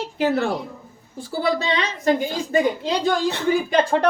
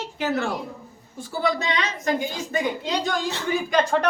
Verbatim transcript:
केंद्र हो, उसको बोलते हैं संकेत। इस देखिए ये जो इस वृत्त का छोटा